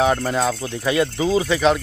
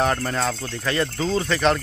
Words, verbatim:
मैंने आपको दिखाई है दूर से खड़